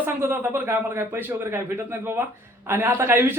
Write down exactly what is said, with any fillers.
सांगतो आता बरं का, आम्हाला काय पैसे वगैरे काय भेटत नाहीत बाबा. आणि आता काही विषय